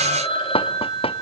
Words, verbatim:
(no speech)